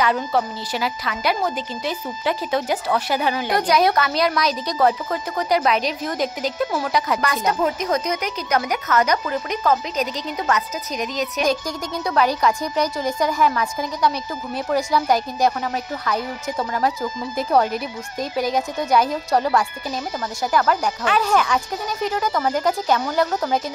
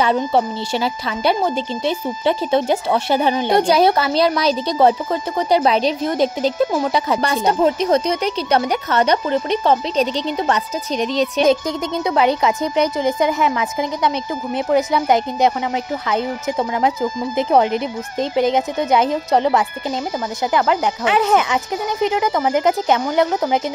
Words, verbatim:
দারুণ কম্বিনেশন। আর ঠান্ডার মধ্যে কিন্তু এই স্যুপটা খেতেও জাস্ট অসাধারণ লাগে। তো যাই হোক, আমি আর মা এদিকে গল্প করতে করতে আর বাইরের ভিউ দেখতে দেখতে মোমোটা খাচ্ছিলাম। বাসটা ভর্তি হতে হতে কিন্তু আমাদের খাওয়া দাওয়া পুরোপুরি কমপ্লিট। এদিকে কিন্তু বাসটা ছেড়ে দিয়েছে, দেখতে দেখতে কিন্তু বাড়ির কাছেই প্রায় চলে এসেছে। আর হ্যাঁ, মাঝখানে কিন্তু আমি একটু ঘুমিয়ে পড়েছিলাম, তাই কিন্তু এখন আমার একটু হাই উঠছে। তোমরা আমার চোখ মুখ দেখে অলরেডি বুঝতেই পেরে গেছে। তো যাই হোক, চলো বাস থেকে নেমে তোমাদের সাথে আবার দেখা হবে। আর হ্যাঁ, আজকের দিনের ভিডিওটা তোমাদের কাছে কেমন লাগলো তোমরা কিন্তু